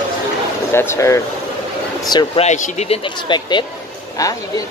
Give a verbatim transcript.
That's her surprise. She didn't expect it. Huh? You didn't